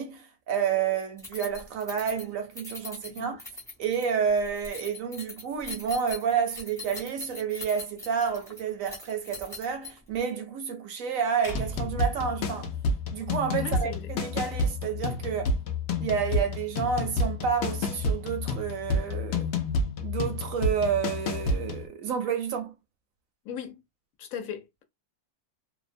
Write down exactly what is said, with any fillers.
euh, dû à leur travail ou leur culture, j'en sais rien. Et, euh, et donc du coup ils vont euh, voilà, se décaler, se réveiller assez tard, peut-être vers treize à quatorze heures, mais du coup se coucher à quatre heures du matin. Enfin, du coup en fait ça va être très décalé, c'est-à-dire qu'il y a, y a des gens, si on part aussi sur d'autres, euh, d'autres euh, emplois du temps. Oui, tout à fait.